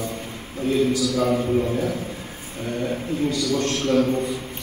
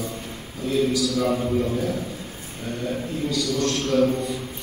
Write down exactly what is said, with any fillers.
na jednym centralnym poziomie i miejscowości Klębów